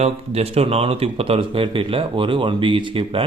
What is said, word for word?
Just ஒரு நானூற்றி முப்பத்தாறு ஸ்கொயர் ஃபீட்டில் ஒரு ஒன் பிஹெச்கே பிளான்.